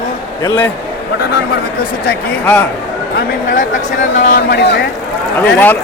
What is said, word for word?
ಎಲ್ಲೇ button on ಮಾಡಬೇಕು switch ಹಾಕಿ ಆಮೇಲೆ ನಳ ತಕ್ಷಣ ನಳ ಆನ್ ಮಾಡಿದ್ರೆ ಅದು